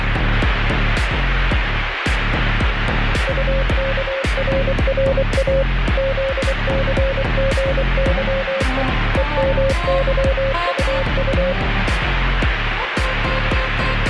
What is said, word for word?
(no speech)